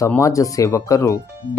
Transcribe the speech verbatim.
ಸಮಾಜ ಸೇವಕರು